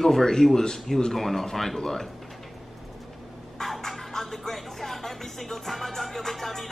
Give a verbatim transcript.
Over, he was he was going off. I ain't gonna lie.